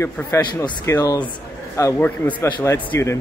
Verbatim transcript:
Your professional skills uh, working with special ed students.